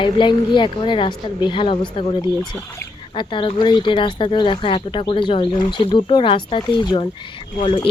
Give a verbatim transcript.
Pipeline গিয়ে একেবারে রাস্তার বেহাল অবস্থা করে দিয়েছে। আর তার উপরে ইটের রাস্তাতেও দেখো এতটা করে জল জমছে, দুটো রাস্তাতেই জল। বলো